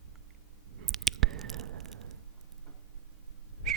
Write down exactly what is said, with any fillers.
(no speech)